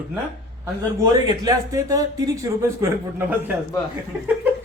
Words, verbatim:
ना, आणि जर गोरे घेतले असते तर तीनशे रुपये स्क्वेअर फूट न बसले असते.